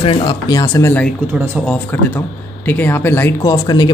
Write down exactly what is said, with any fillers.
Friend आप यहाँ से मैं लाइट को थोड़ा सा ऑफ कर देता हूँ, ठीक है। यहाँ पे लाइट को ऑफ करने के